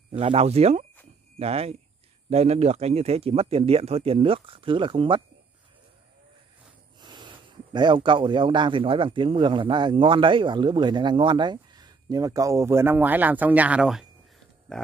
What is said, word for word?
là đào giếng. Đấy, đây nó được cái như thế, chỉ mất tiền điện thôi, tiền nước thứ là không mất. Đấy, ông cậu thì ông đang thì nói bằng tiếng Mường là nó ngon đấy, và lứa bưởi này là ngon đấy. Nhưng mà cậu vừa năm ngoái làm xong nhà rồi.